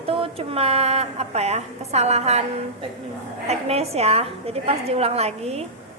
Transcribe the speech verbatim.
Itu cuma apa ya, kesalahan teknis ya. Jadi pas diulang lagi